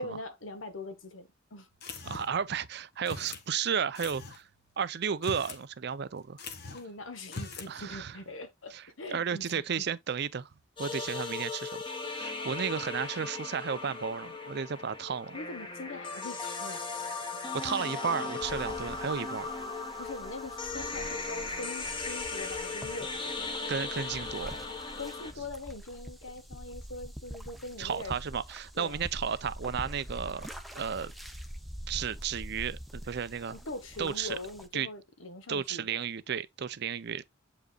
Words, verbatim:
还有两两百多个鸡腿。啊，二百还有不是还有二十六个，怎么是两百多个？嗯，那二十六个鸡腿。二十六鸡腿可以先等一等，我得想想明天吃什么。我那个很难吃的蔬菜还有半包呢，我得再把它烫了。你怎么今天还会吃啊？我烫了一半，我吃了两顿，还有一半。不是我那个蔬菜跟跟劲多。跟劲多的，那你就应该相当于说就是说跟你炒它是吧？那我明天炒了它，我拿那个呃纸纸鱼不是那个豆豉，对，豆豉鲮鱼，对，豆豉鲮鱼